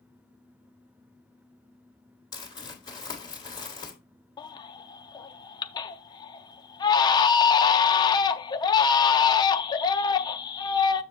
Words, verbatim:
(no speech)